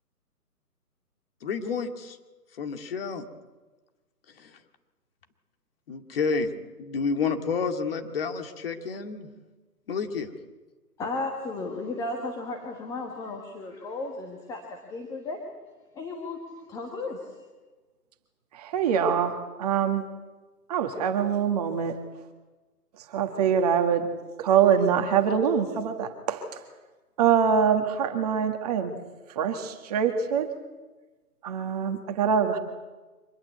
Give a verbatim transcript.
Three points for Michelle. Okay, do we want to pause and let Dallas check in? Malikia. Absolutely. Dallas has your heart, touch your mind. What's going on with your goals? And Scott's got the game for the day. And he will tell us what it is. Hey, y'all. Um, I was having a little moment. So I figured I would call and not have it alone. How about that? Um, heart and mind, I am frustrated. Um, I got out of